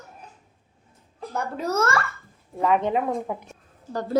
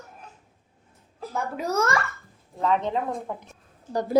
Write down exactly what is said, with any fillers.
बबडू लागेला म्हणून पटकन बबडू